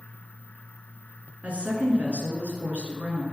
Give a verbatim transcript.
A second vessel was forced to ground.